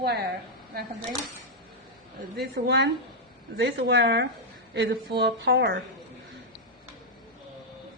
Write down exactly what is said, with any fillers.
wire like this. This one, this wire is for power.